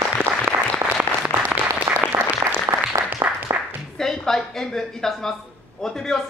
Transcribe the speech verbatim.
精一杯演舞いたします。お手拍子